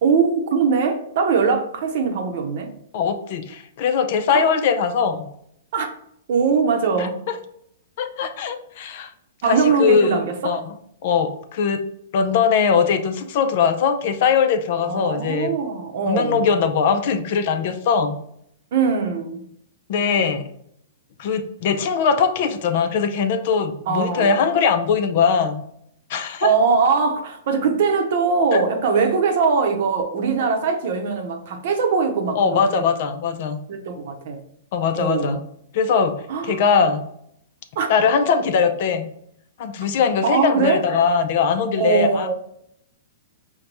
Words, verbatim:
오, 그렇네. 따로 연락할 수 있는 방법이 없네. 어, 없지. 그래서 걔 싸이월드에 가서 오, 맞아. 다시 방명록에 글 그, 남겼어? 어, 어, 그 런던에 어제 있던 숙소로 돌아와서 걔 싸이월드에 들어가서 이제 어, 어. 방명록이었나 뭐 아무튼 글을 남겼어. 음, 근데 그 내 친구가 터키에 있었잖아. 그래서 걔는 또 모니터에 어. 한글이 안 보이는 거야. 어, 아, 맞아. 그때는 또 약간 외국에서 이거 우리나라 사이트 열면은 막 다 깨져 보이고 막 어, 맞아, 그런, 맞아, 맞아. 그랬던 것 같아. 어, 맞아, 맞아. 오. 그래서 걔가 나를 한참 기다렸대. 한 두 시간인가 세 시간 아, 그래? 기다리다가 내가 안 오길래, 아, 어,